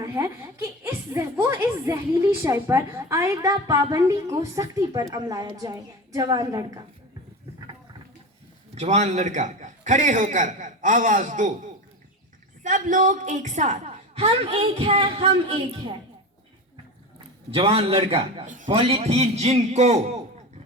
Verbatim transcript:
है कि इस वो इस जहरीली शय पर आइंदा पाबंदी को सख्ती पर अमलाया जाए। जवान लड़का जवान लड़का खड़े होकर आवाज दो। सब लोग एक साथ, हम एक हैं, हम एक हैं। जवान लड़का पॉलीथीन जिन को